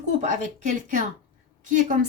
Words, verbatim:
couple avec quelqu'un qui est comme